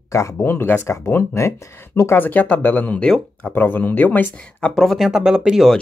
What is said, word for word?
carbono, do gás carbono, né? No caso aqui a tabela não deu, a prova não deu, mas a prova tem a tabela periódica.